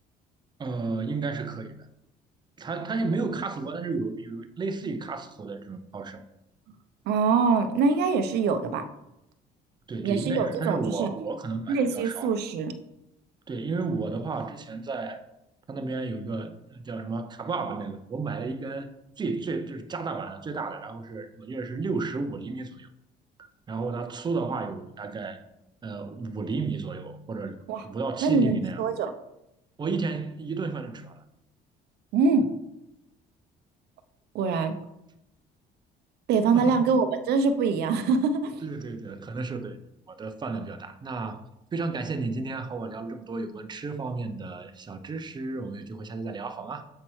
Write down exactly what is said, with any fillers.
呃，应该是可以的。它它也没有 Costco，但是有有类似于 Costco 的这种超市。哦，那应该也是有的吧，对对，应也是有该是，但是这种就是我我可能买的类似于比较少。速食。对，因为我的话，之前在他那边有个叫什么卡 a 的那个，我买了一根最最就是加大版的最大的，然后是我记得是六十五厘米左右，然后它粗的话有大概呃五厘米左右，或者哇，五到七那你能吃厘米那样。多久？我一天一顿饭就吃完了。嗯，果然北方的量跟我们真是不一样。对对对，可能是对我的饭量比较大。那非常感谢你今天和我聊了这么多有关吃方面的小知识，我们有机会下次再聊好吗？